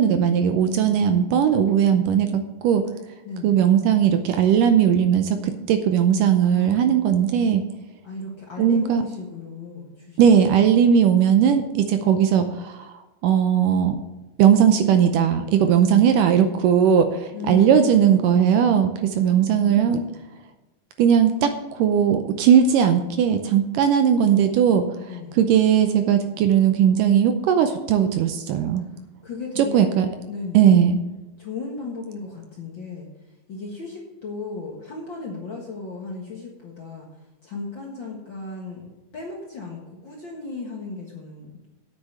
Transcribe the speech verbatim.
그러니까 만약에 오전에 한 번, 오후에 한 번 해 갖고 그 네. 명상이 이렇게 알람이 울리면서 그때 그 명상을 하는 건데 아 이렇게 알림 뭔가 형식으로 네. 주시는구나. 알림이 오면은 이제 거기서 어 "명상 시간이다. 이거 명상해라." 이러고 알려주는 음. 거예요. 그래서 명상을 하 그냥 딱 고 길지 않게 잠깐 하는 건데도 네. 그게 제가 듣기로는 굉장히 효과가 좋다고 들었어요. 그게 쪼끔 되게 약간 네네. 예. 좋은 방법인 것 같은 게 이게 휴식도 한 번에 몰아서 하는 휴식보다 잠깐 잠깐 빼먹지 않고 꾸준히 하는 게 저는